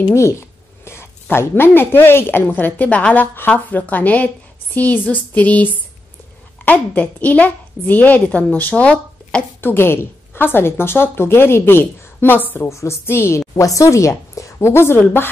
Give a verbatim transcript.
النيل. طيب ما النتائج المترتبة على حفر قناة سيزوستريس؟ أدت إلى زيادة النشاط التجاري، حصلت نشاط تجاري بين مصر وفلسطين وسوريا وجزر البحر